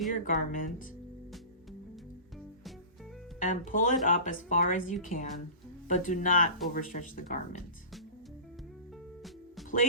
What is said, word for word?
your garment and pull it up as far as you can, but do not overstretch the garment.